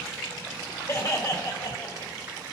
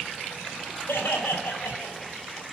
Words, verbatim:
(no speech)